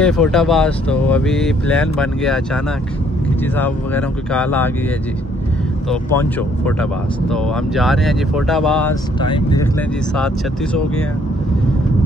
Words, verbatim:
फोटाबाज। तो अभी प्लान बन गया अचानक कि जी साहब वगैरह की कॉल आ गई है जी, तो पहुंचो फोटाबाज। तो हम जा रहे हैं जी फोटाबाज। टाइम देख लें जी, सात छत्तीस हो गए हैं।